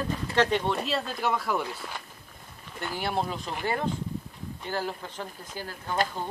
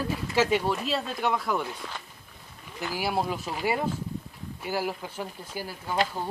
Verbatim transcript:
Categorías de trabajadores. Teníamos los obreros, que eran las personas que hacían el trabajo